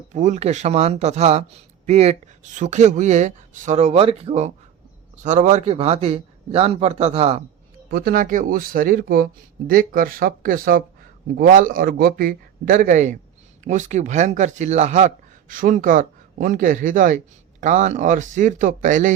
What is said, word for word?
पुल के समान तथा पेट सूखे हुए सरोवर को सरोवर की भांति जान पड़ता था। पूतना के उस शरीर को देखकर सब के सब ग्वाल और गोपी डर गए। उसकी भयंकर चिल्लाहट सुनकर उनके हृदय, कान और सिर तो पहले